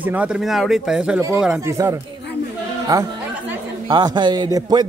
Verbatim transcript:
Si no va a terminar ahorita, eso se lo puedo garantizar. ¿Ah? Ah, eh, después